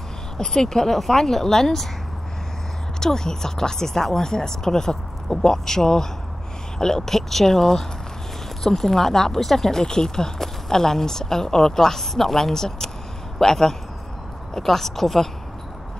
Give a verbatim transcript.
a super little find, little lens. I don't think it's off glasses, that one. I think that's probably for a watch or a little picture or something like that, but it's definitely a keeper, a lens or a glass, not lens, whatever, a glass cover.